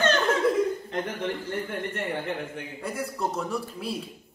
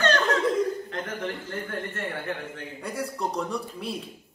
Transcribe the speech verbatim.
I don't know, let's, let's check it. It is coconut milk.